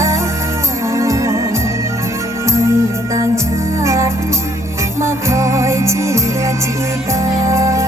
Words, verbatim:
ต่างชาติมาคอยเชียร์ชีตา